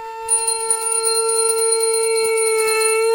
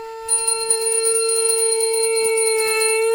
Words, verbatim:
(no speech)